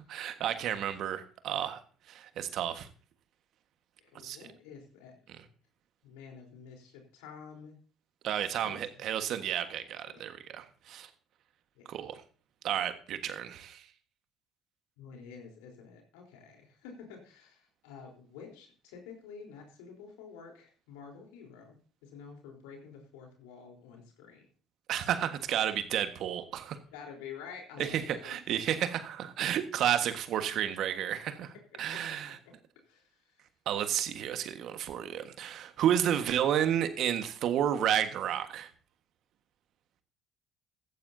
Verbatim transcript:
I can't remember. Uh, it's tough. Let's see. Is that mm. Man of Mischief, Tom? Oh, yeah, Tom Hiddleston. Yeah, okay, got it. There we go. Yeah. Cool. All right, your turn. Oh, it is, isn't it? Okay. uh, which typically not suitable for work Marvel hero is known for breaking the fourth wall on screen? It's got to be Deadpool. Gotta be right. I like yeah, yeah. Classic four screen breaker. uh, let's see here. Let's get one for you. Who is the villain in Thor Ragnarok?